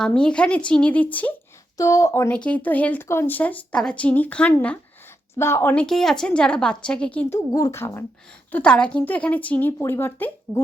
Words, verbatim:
আমি এখানে চিনি দিচ্ছি। তো অনেকেই তো হেলথ কনসিয়াস, তারা চিনি খান না, বা অনেকেই আছেন যারা বাচ্চাকে কিন্তু গুড় খাওয়ান, তো তারা কিন্তু এখানে চিনির পরিবর্তে গুড়